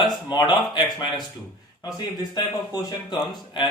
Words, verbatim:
mod of x minus two. Now see, if this type of question comes and